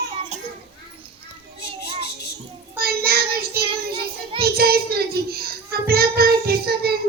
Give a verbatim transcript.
पंधरा ऑगस्ट एकोणीसशे सत्तेचाळीस रोजी आपला भारतीय स्वतंत्र